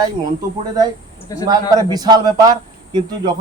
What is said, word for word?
মন্তব্য করে দেয়, একবারে বিশাল ব্যাপার। কিন্তু যখন